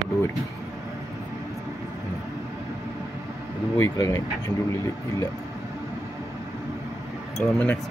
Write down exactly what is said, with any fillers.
കൊണ്ടുവരും. ഇത് പോയി കിടങ്ങി, എൻ്റെ ഉള്ളിൽ ഇല്ല. അപ്പോൾ നമ്മൾ നെക്സ്റ്റ്